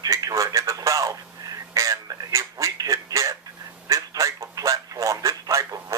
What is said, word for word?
particular in the South. And if we can get this type of platform, this type of